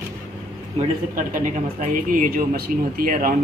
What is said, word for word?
middle से cut करने का मसला ये कि ये जो मशीन होती है राउंड